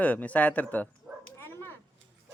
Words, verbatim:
Misalnya tertuh.